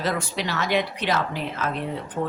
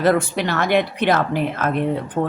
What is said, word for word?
अगर उस पर ना आ जाए तो फिर आपने आगे फोर